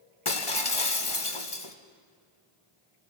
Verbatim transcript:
(no speech)